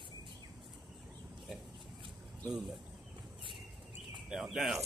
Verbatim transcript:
Okay. Movement. Now down.